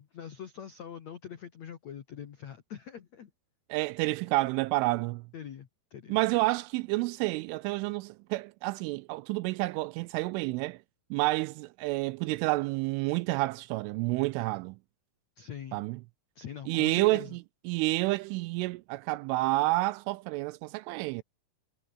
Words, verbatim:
Na sua situação, eu não teria feito a mesma coisa, eu teria me ferrado. É, teria ficado, né, parado. Teria, teria. Mas eu acho que, eu não sei, até hoje eu não sei. Assim, tudo bem que, agora, que a gente saiu bem, né? Mas é, podia ter dado muito errado essa história, muito errado. Sim. Sabe? Sim, não. E eu, é que, e eu é que ia acabar sofrendo as consequências.